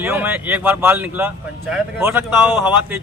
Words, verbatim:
में एक बार बाल निकला, हो सकता हो हवा तेज